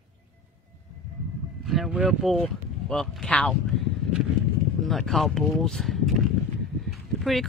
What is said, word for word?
No, we're a bull. Well, cow. I'm not called bulls. They're pretty cool.